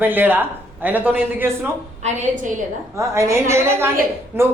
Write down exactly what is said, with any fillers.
లేడా ఆయనతో ఎందుకు చేస్తున్నావు? ఆయన ఏం చేయలేదా? ఆయన ఏం చేయలేదా అంటే నువ్వు